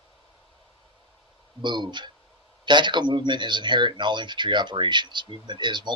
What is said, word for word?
Move. Tactical movement is inherent in all infantry operations. Movement is